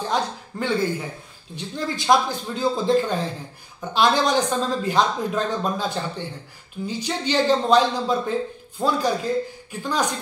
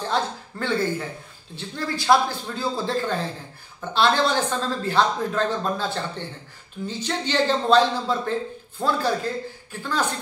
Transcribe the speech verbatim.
आज मिल गई है। तो जितने भी छात्र इस वीडियो को देख रहे हैं और आने वाले समय में बिहार पुलिस ड्राइवर बनना चाहते हैं तो नीचे दिए गए मोबाइल नंबर पे फोन करके कितना